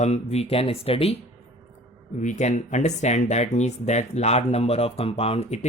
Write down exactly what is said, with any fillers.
um, we can study, we can understand that means that large number of compound it